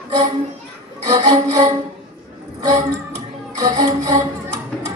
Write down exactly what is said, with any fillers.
dan kakangkan dan kakangkan